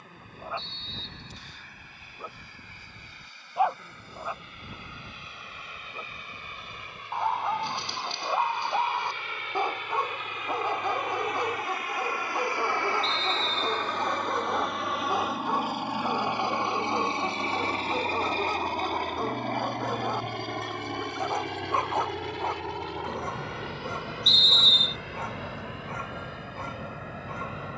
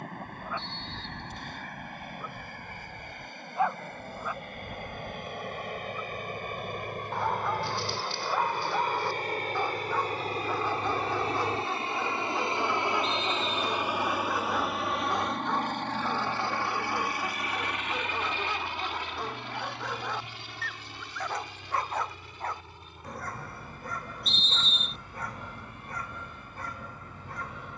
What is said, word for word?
(no speech)